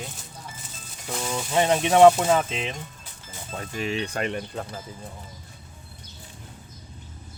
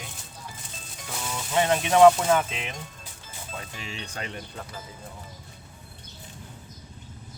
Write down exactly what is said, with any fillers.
So, ngayon ang ginawa po natin, pwede silent lang natin yung